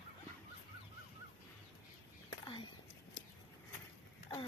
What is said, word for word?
Uh, uh.